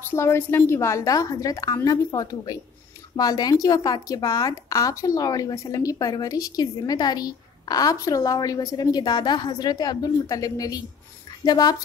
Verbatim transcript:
सल्लल्लाहु अलैहि वसल्लम की वालदा हज़रत आमना भी फौत हो गई। वालिदैन की वफ़ात के बाद आप सल्लल्लाहु अलैहि वसल्लम की परवरिश की ज़िम्मेदारी आप सल्लल्लाहु अलैहि वसल्लम के दादा हज़रत अब्दुल मुत्तलिब ने ली। जब आप